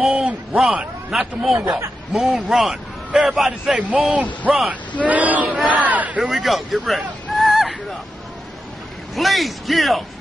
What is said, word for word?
Moon run, not the moonwalk. Moon run. Everybody say moon run. Moon run. Here we go. Get ready. Get up. Please give